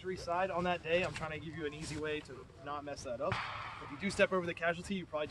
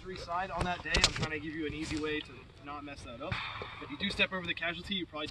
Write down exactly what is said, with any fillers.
Three side on that day, I'm trying to give you an easy way to not mess that up. If you do step over the casualty, you probably